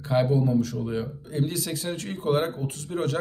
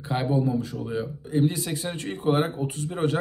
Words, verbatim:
kaybolmamış oluyor. M D seksen üç ilk olarak otuz bir Ocak